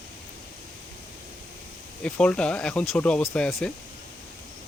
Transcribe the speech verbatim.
এই ফলটা এখন ছোট অবস্থায় আছে,